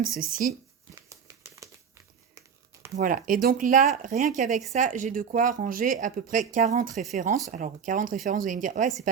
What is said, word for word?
ceci. Voilà, et donc là, rien qu'avec ça, j'ai de quoi ranger à peu près quarante références. Alors, quarante références, vous allez me dire, ouais, c'est pas